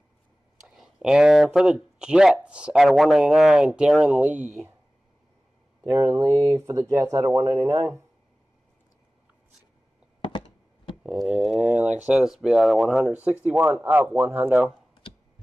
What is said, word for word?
And for the Jets, out of one ninety-nine, Darren Lee. Darren Lee for the Jets out of one ninety-nine. And like I said, this will be out of one hundred sixty-one of one hundred.